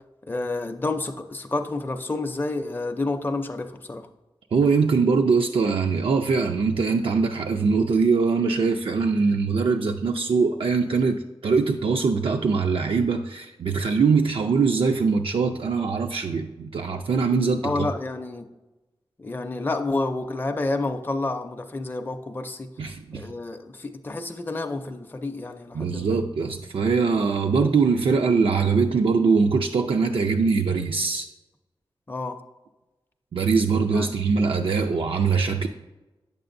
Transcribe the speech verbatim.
آه، اداهم ثق- ثقتهم في نفسهم ازاي؟ آه، دي نقطة انا مش عارفها بصراحة. هو يمكن برضه يا اسطى، يعني اه فعلا انت انت عندك حق في النقطه دي، وانا شايف فعلا ان المدرب ذات نفسه ايا كانت طريقه التواصل بتاعته مع اللعيبه بتخليهم يتحولوا ازاي في الماتشات. انا ما اعرفش بي- عارفين عاملين زي اه لا التقلب. يعني، يعني لا و- ولاعيبة ياما، وطلع مدافعين زي باوكو بارسي. آه، في تحس في تناغم في الفريق يعني لحد ما. بالظبط يا اسطى. فهي برضه الفرقه اللي عجبتني برضه ما كنتش اتوقع انها تعجبني، باريس. اه باريس برضه يا اسطى يعني عامله اداء وعامله شكل.